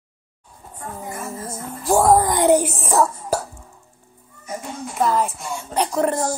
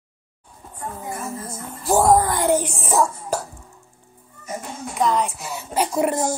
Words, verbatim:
What is up, guys? Back with another